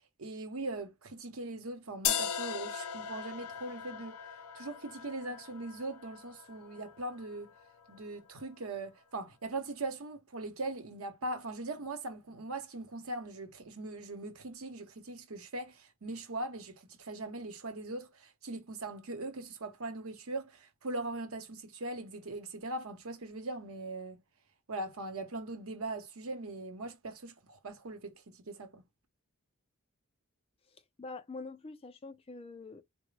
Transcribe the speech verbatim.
Et oui, heu, critiquer les autres, enfin moi perso, heu, je comprends jamais trop le fait de toujours critiquer les actions des autres dans le sens où il y a plein de de trucs, heu, enfin, il y a plein de situations pour lesquelles il n'y a pas enfin, je veux dire, moi, ça me con moi, ce qui me concerne, je cri je me je me critique, je critique ce que je fais, mes choix, mais je critiquerai jamais les choix des autres qui les concernent que eux, que ce soit pour la nourriture, pour leur orientation sexuelle, et cét et cetera. Enfin, tu vois ce que je veux dire? Mais, heu, voilà, enfin, il y a plein d'autres débats à ce sujet, mais moi, je perso, je comprends pas trop le fait de critiquer ça, quoi. Bah, moi non plus, sachant que